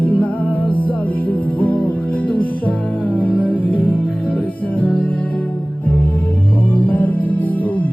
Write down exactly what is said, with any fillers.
Назавжди вдвох, душа навік присягає.